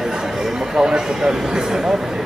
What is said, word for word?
المقاولات